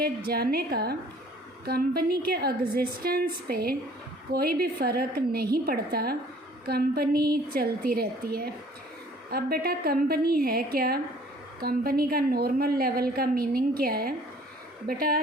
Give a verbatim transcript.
जाने का कंपनी के एग्जिस्टेंस पे कोई भी फ़र्क नहीं पड़ता, कंपनी चलती रहती है। अब बेटा कंपनी है क्या, कंपनी का नॉर्मल लेवल का मीनिंग क्या है बेटा?